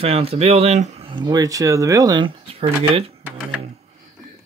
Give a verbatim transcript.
Found the building, which uh, the building is pretty good. I mean,